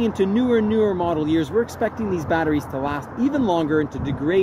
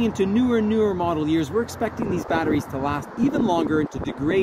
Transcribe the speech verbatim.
Into newer and newer model years, we're expecting these batteries to last even longer and to degrade